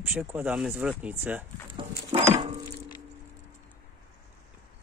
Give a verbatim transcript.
Przekładamy zwrotnicę.